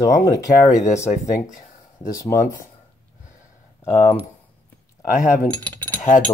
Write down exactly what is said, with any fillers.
So I'm going to carry this, I think, this month. Um, I haven't had the